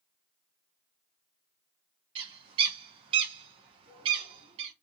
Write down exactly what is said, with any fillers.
(no speech)